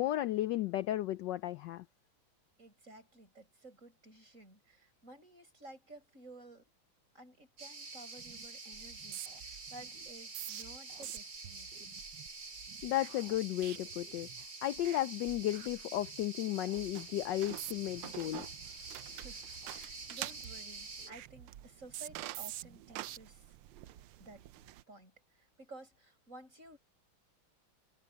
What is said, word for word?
more on living better with what I have. Exactly, that's a good decision. Money is like a fuel and it can power your energy, but it's not the destination. That's a good way to put it. I think I've been guilty f- of thinking money is the ultimate goal. Don't worry. I think society often teaches that point because once you